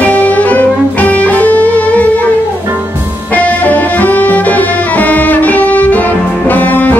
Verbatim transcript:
(no speech)